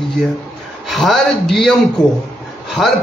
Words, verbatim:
कीजिए। हर डीएम को, हर